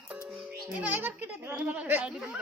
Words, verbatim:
এবার এবার কেটে দিই।